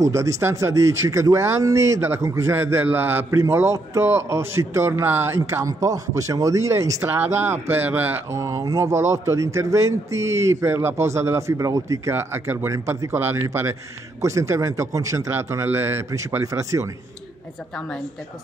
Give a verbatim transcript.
A distanza di circa due anni dalla conclusione del primo lotto si torna in campo, possiamo dire, in strada per un nuovo lotto di interventi per la posa della fibra ottica a carbone. In particolare mi pare questo intervento concentrato nelle principali frazioni. Esattamente,